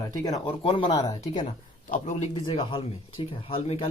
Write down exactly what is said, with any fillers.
ठीक है ना, और कौन बना रहा है, ठीक है ना। तो आप लोग लिख दीजिएगा हल में, ठीक है। हल में क्या